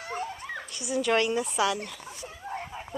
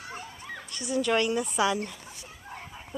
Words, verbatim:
She's enjoying the sun.